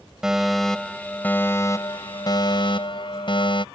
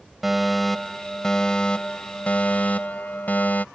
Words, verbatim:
(no speech)